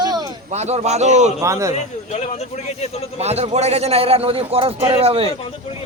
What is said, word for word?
বাঁদর বাঁদর বাঁদর জলে বাঁদর পড়ে গেছে বাঁদর পড়ে গেছে না এরা নদী ক্রস করে যাবে